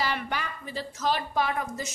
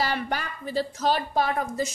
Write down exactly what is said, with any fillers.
I am back with the third part of the